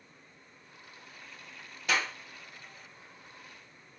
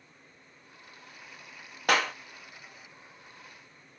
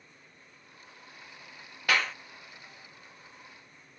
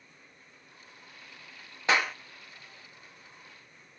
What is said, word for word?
(no speech)